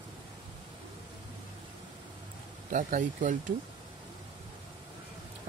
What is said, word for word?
টাকা equal to